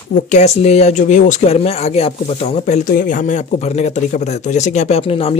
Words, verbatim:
वो कैश ले या जो भी है उसके बारे में आगे आपको बताऊंगा। पहले तो यहाँ मैं आपको भरने का तरीका बता देता हूँ। जैसे कि यहाँ पे आपने नाम